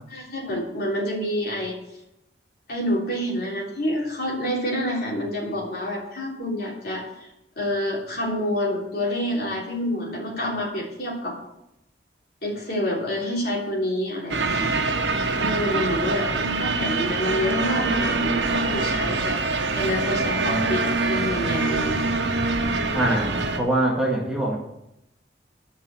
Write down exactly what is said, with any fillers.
ใช่เหมือนเหมือนมันจะมีไอไอหนูไปเห็นแล้วนะที่เขาในเฟซอะไรค่ะมันจะบอกมาแบบถ้าคุณอยากจะเอ่อคำนวณตัวเลขอะไรที่มันเหมือนแล้วมันก็เอามาเปรียบเทียบกับ Excel แบบเออให้ใช้ตัวนี้อะไรอย่างเงี้ยเออมันเหมือนแบบถ้าแบบนี้มันเยอะมากที่ที่ที่ใช้แบบเวลาไปใช้ออฟฟิศมันเหมือนอย่างนี้อ่าเพราะว่าก็อย่างที่บอก